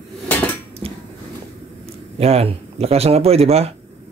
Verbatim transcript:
Yan, lakas ng apoy, di ba?